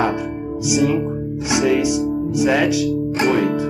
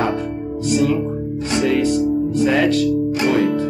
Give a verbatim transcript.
quatro, cinco, seis, sete, oito.